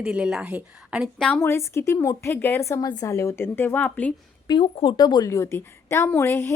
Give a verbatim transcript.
दिलेला आहे आणि त्यामुळेच किती मोठे गैरसमज झाले होते. तेव्हा आपली पिहू खोटं बोलली होती. त्यामुळे हे